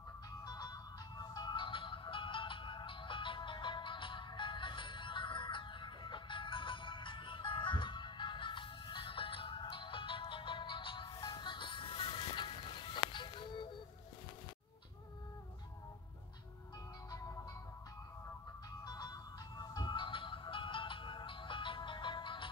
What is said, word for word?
(no speech)